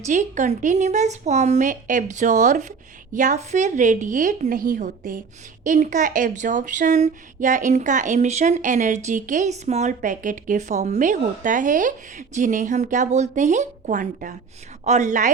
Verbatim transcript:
जे continuous form में absorb या फिर रेडिएट नहीं होते, इनका एब्जॉर्प्शन या इनका एमिशन एनर्जी के स्मॉल पैकेट के फॉर्म में होता है, जिन्हें हम क्या बोलते हैं, क्वांटा। और लाइट